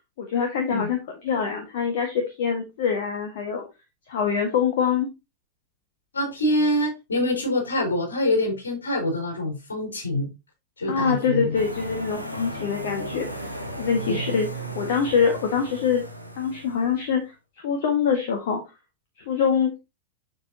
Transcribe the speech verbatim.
我觉得它看起来好像嗯，很漂亮，它应该是偏自然，还有草原风光。它偏，你有没有去过泰国？它有点偏泰国的那种风情，就是啊，对对台风。对，就是那种风情的感觉。问题是我当时，我当时是当时好像是初中的时候，初中